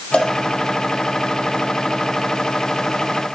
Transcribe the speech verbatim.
(no speech)